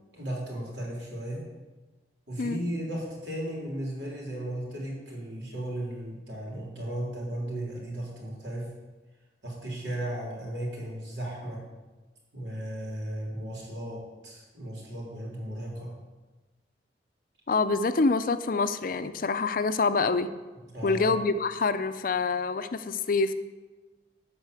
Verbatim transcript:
ضغط مختلف شوية، إمم. وفي ضغط تاني بالنسبة لي زي ما قُلت لِك الشغل ال بتاع الأوردرات ده برضه بيبقى ليه ضغط مختلف، ضغط الشارع والأماكن والزحمة والمواصلات، المواصلات برضه مرهقة. آه، بالذات المواصلات في مصر يعني بصراحة حاجة صعبة أوي، والجو آه. بيبقى حَر ف وإحنا في الصيف.